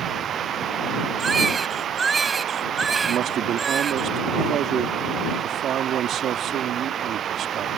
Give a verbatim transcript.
It must have been almost a pleasure to find oneself so neatly discovered.